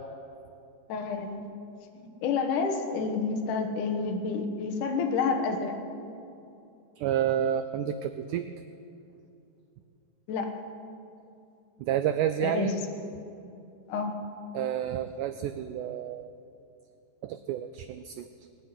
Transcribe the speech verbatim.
تمام. ايه الغاز اللي بيستخدم اللي بي... بيسبب لهب ازرق؟ آه، حمض الكبريتيك. لا. انت عايزه غاز يعني؟ اه. آه، غاز ال هات اختيارات عشان نسيت.